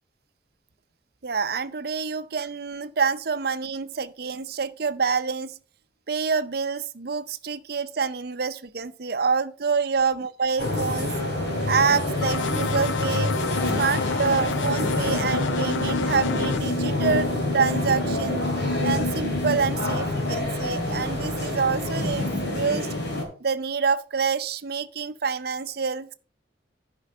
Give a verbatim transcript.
Yeah, and today you can transfer money in seconds, check your balance, pay your bills, books, tickets, and invest. We can see also your mobile phones, apps like Google Pay, Smart uh, Phone Pay, and payment have made digital transactions and simple and safe. We can say, and this is also reduced the need of cash, making financial